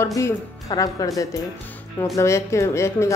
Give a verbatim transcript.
और भी ख़राब कर देते हैं। मतलब एक एक निगाह